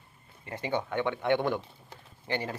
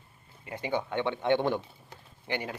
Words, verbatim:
Tinesting ko. Ayaw, pa, ayaw tumunog. Ngayon,